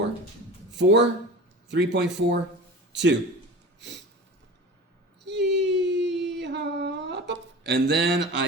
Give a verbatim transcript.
four, three point four, two. And then I